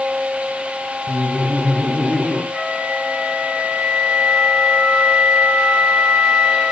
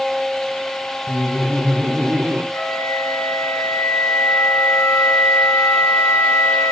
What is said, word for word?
(no speech)